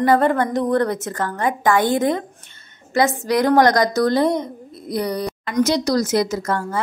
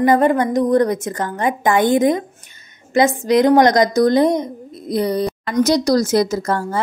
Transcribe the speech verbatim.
One hour வந்து ஊற வச்சுருக்காங்க. தயிர் ப்ளஸ் வெறும் மிளகாத்தூள், மஞ்சத்தூள் சேர்த்துருக்காங்க.